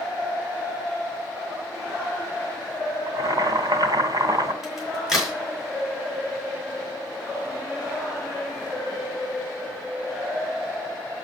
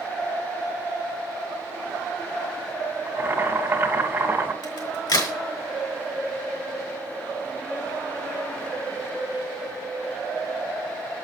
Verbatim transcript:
(no speech)